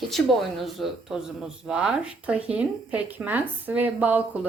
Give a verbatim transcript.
keçi boynuzu tozumuz var. Tahin, pekmez ve bal kullanıyoruz.